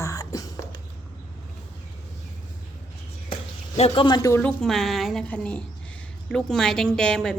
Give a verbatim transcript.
แล้วก็มาดูลูกไม้นะคะนี่ลูกไม้แดงๆแบบ